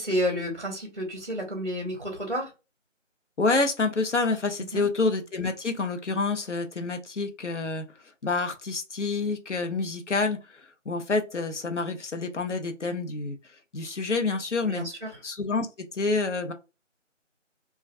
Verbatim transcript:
C'est, heu, le principe, tu sais, là, comme les micro-trottoirs? Ouais, c'est un peu ça, mais enfin, c'était Mmh. autour de thématiques, en l'occurrence, heu, thématiques, heu, bah, artistiques, heu, musicales, où en fait, heu, ça m'arrive ça dépendait des thèmes du du sujet, bien sûr, Bien mais sûr. souvent, c'était, heu, ben